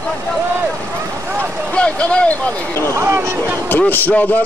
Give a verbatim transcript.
Rüşnadan